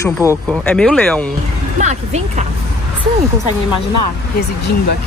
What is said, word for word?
Um pouco. É meio leão. Mac, vem cá. Você não consegue me imaginar residindo aqui?